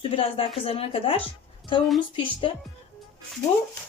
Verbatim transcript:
Biraz daha kızarana kadar. Tavuğumuz pişti. Bu